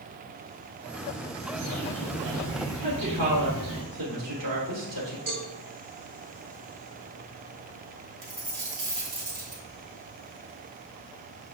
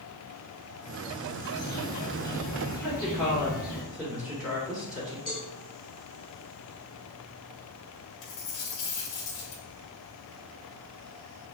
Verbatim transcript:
"Thank you, Carla," said Mister Dreyfus, touching it.